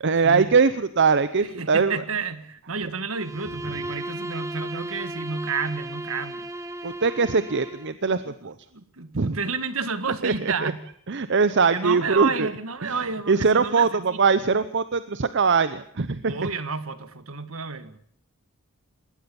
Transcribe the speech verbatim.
Eh, hay que disfrutar, hay que disfrutar. El... No, yo también lo disfruto, pero igualito eso te lo, te lo tengo que decir, no cambia, no cambia. Usted que se quiete, miéntele a su esposo. Usted le miente a su esposo y ya. Exacto, que no me oiga, que no me oiga. Y cero si fotos, no papá, y cero fotos dentro de esa cabaña. Obvio, no, fotos, fotos no puede haber.